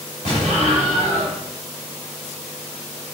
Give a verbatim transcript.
(no speech)